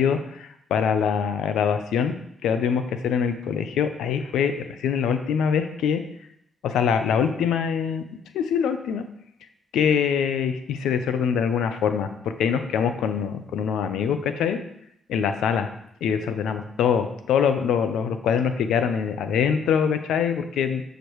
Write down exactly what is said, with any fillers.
para la graduación que la tuvimos que hacer en el colegio, ahí fue recién la última vez que, o sea, la, la última, eh, sí, sí, la última, que hice desorden de alguna forma, porque ahí nos quedamos con, con unos amigos, ¿cachai? En la sala y desordenamos todo, todos los, los, los- los cuadernos que quedaron eh, adentro, ¿cachai? Porque